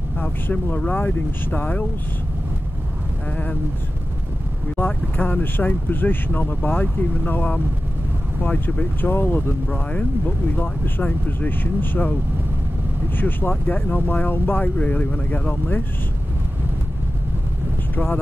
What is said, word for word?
have similar riding styles, and we like the kind of same position on a bike, even though I'm quite a bit taller than Brian, but we like the same position, so it's just like getting on my own bike really when I get on this. Let's try that.